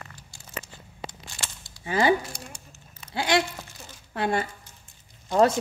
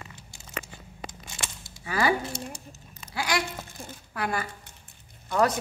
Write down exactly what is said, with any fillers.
Hah? Eh, eh. Mana? Oh, si